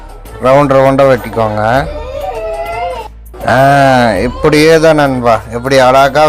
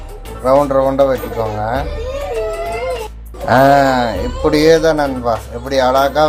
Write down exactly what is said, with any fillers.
Round ரவுண்டாக வெட்டிக்கோங்க. இப்படியே தான் நண்பா, எப்படி அழகாக